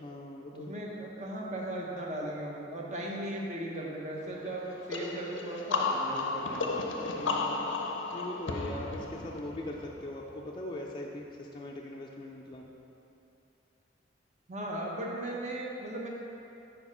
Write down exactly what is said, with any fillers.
हाँ, वो तो है। उसमें कहाँ पैसा इतना डालेंगे हम, और टाइम नहीं है ट्रेडिंग करने का, इससे अच्छा सेल करके थोड़ा सा इन्वेस्ट कर लें। हम्म, नहीं वो तो है यार, आप इसके साथ वो भी कर सकते हो, आपको पता है वो S I P, systematic investment plan. हाँ बट मैंने मतलब मैं